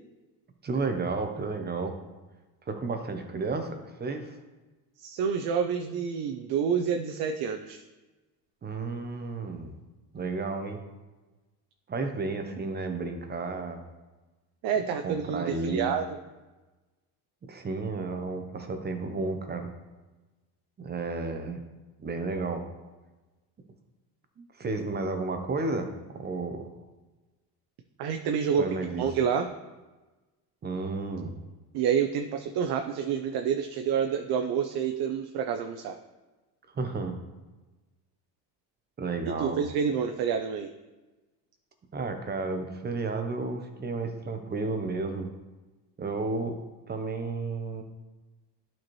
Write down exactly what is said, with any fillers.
Que legal, que legal. Foi com bastante criança que fez? São jovens de doze a dezessete anos. Hum, legal, hein? Faz bem assim, né? Brincar, É, tava todo mundo descontrair. desligado. Sim, é um passatempo bom, cara. É bem legal. Fez mais alguma coisa? Ou A gente também jogou foi mais ping-pong isso? lá. Hum, E aí o tempo passou tão rápido nessas duas brincadeiras que já deu hora do do almoço e aí todo mundo foi pra casa almoçar. E tu fez o legal. que de bom no feriado também? Ah, cara, no feriado eu fiquei mais tranquilo mesmo. Eu também.